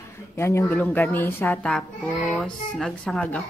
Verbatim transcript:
Yan yung longganisa. Tapos, nagsangag ako